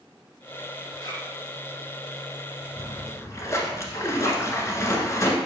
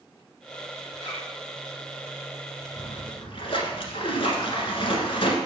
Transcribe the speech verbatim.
(no speech)